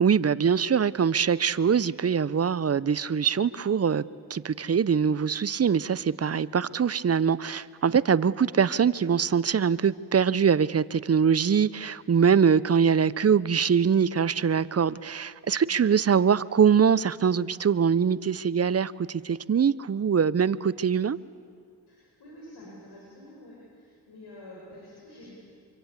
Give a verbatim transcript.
Oui, bah, bien sûr, hein, comme chaque chose, il peut y avoir, heu, des solutions pour, heu, qui peut créer des nouveaux soucis, mais ça, c'est pareil partout finalement. En fait, tu as beaucoup de personnes qui vont se sentir un peu perdues avec la technologie ou même, heu, quand il y a la queue au guichet unique, hein, je te l'accorde. Est-ce que tu veux savoir comment certains hôpitaux vont limiter ces galères côté technique ou, heu, même côté humain? Oui, oui, ça m'intéresse vraiment, ouais. Mais heu, bah, du coup, j'ai